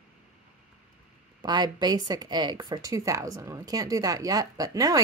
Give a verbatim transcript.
Buy basic egg for two thousand. Well, I can't do that yet, but now I